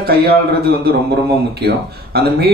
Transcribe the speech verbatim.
கையாளுறது வந்து ரொம்ப ரொம்ப முக்கியம். அந்த